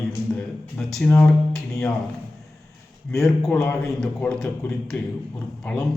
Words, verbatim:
இருந்த நச்சினார்க்கினியார் மேற்கோளாக இந்த கோலத்தை குறித்து ஒரு பழம்